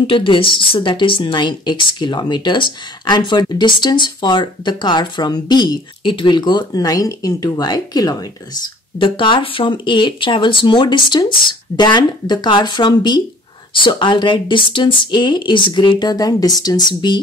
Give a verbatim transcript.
to this, so that is nine x kilometers, and for distance for the car from B, it will go nine into y kilometers. The car from A travels more distance than the car from B, so I'll write distance A is greater than distance B.